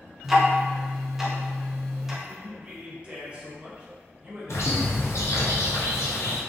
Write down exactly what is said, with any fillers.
You dance so much. You